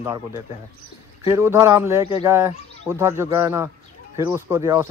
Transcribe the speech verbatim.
दुकानदार को देते हैं। फिर उधर हम लेके गए, उधर जो गए ना फिर उसको दिया, उस